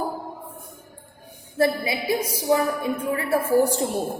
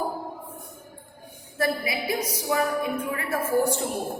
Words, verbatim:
The nettings one included the force to move.